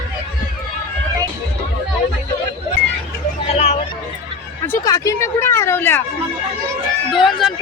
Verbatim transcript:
काकींना कुठे हरवल्या दोन जण